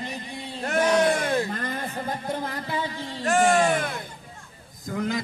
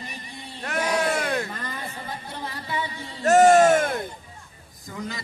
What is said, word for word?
माँ सुभद्रा माता की सोना